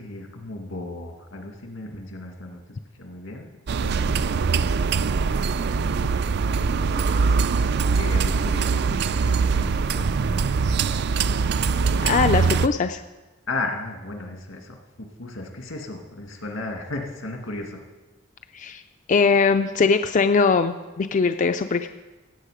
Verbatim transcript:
Sí, es como bo, algo así me mencionaste, no te escuché muy bien. Ah, las pupusas. Ah, bueno, eso, eso. Pupusas, ¿qué es eso? Suena, suena curioso. Eh, sería extraño describirte eso porque